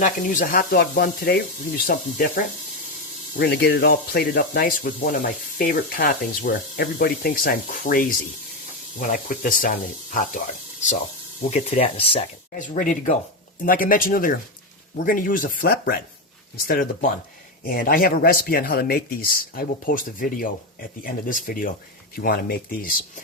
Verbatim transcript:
Not going to use a hot dog bun today. We're going to do something different. We're going to get it all plated up nice with one of my favorite toppings where everybody thinks I'm crazy when I put this on the hot dog. So we'll get to that in a second. Guys, we're ready to go. And like I mentioned earlier, we're going to use the flatbread instead of the bun. And I have a recipe on how to make these. I will post a video at the end of this video if you want to make these.